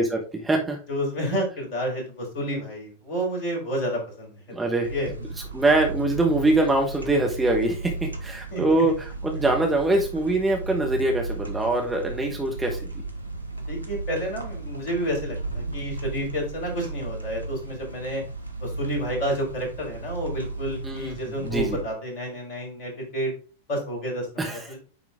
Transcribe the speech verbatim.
इस वक़्त की। जो उसमें ना किरदार है जो वसूली भाई, वो मुझे बहुत ज़्यादा पसंद है। तो अरे! देखिए स मैं मुझे तो मूवी का नाम सुनते ही हँसी आ गई। तो मैं जानना चाहूँगा इस मूवी ने आपका नज़रिया कैसे बदला और नई सोच कैसे दी? देखिए, पहले ना मुझे भी वैसे लगता था कि शरीफ़ियत से ना कुछ नहीं होता है, तो उसमें जब मैंने वसूली भाई का जो कैरेक्टर है ना, वो बिल्कुल कि जैसे हुँ, जी, उनको जी। बताते nine nine nine eight eight eight बस हो गए दस नंबर।